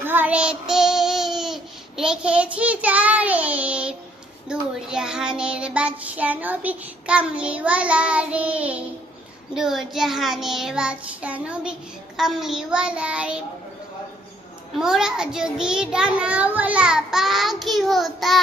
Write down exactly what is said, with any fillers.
ঘরেতে রেখেছি যারে দূর জাহানের বাদশা নবী কামলিওয়ালা রে দূর জাহানের বাদশা নবী কামলিওয়ালা রে মোরা যদি ডানাওয়ালা পাখি হতাম